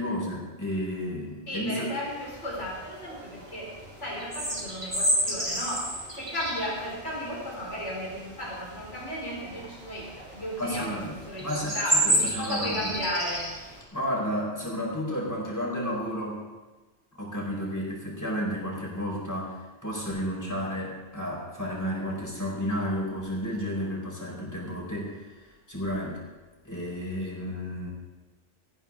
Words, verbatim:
cose. E, sì, e per esempio, scusa, per esempio perché, sai, io faccio un'equazione, no? Se cambia, se cambi qualcosa magari cambia il risultato, ma se non cambia niente, non ci puoi, io vogliamo il risultato, quindi cosa puoi cambiare? Ma guarda, soprattutto per quanto riguarda il lavoro, ho capito che effettivamente qualche volta posso rinunciare a fare magari qualche straordinario o cose del genere per passare più tempo con te, sicuramente. E,